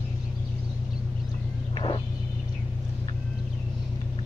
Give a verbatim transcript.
(no speech)